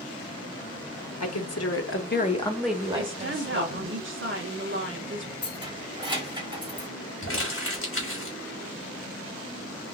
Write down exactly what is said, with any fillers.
I consider it a very unladylike step. Stand out on each side in the line.